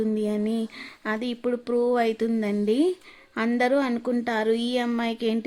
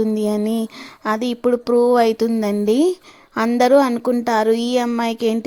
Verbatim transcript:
ఉంది అని అది ఇప్పుడు ప్రూవ్ అవుతుందండి. అందరూ అనుకుంటారు ఈ అమ్మాయికి ఏంటి